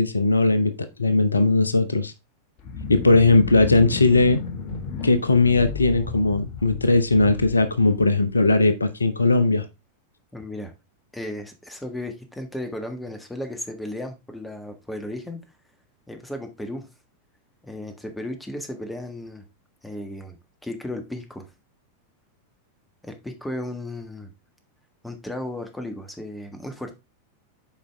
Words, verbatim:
dicen, no, la, invita, la inventamos nosotros. Y por ejemplo, allá en Chile, ¿qué comida tiene como muy tradicional que sea como por ejemplo la arepa aquí en Colombia? Pues mira, eh, eso que dijiste entre Colombia y Venezuela que se pelean por la, por el origen, eh, pasa con Perú. Eh, entre Perú y Chile se pelean, eh, ¿qué creo? El pisco. El pisco es un, un trago alcohólico, así, muy fuerte.